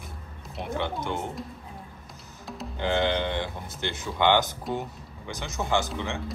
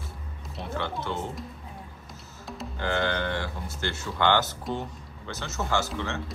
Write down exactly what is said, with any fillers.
contratou. É, vamos ter churrasco. Vai ser um churrasco, né?